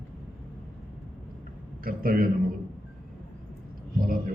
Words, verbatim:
ಕರ್ತವ್ಯ ನಮ್ಮದು.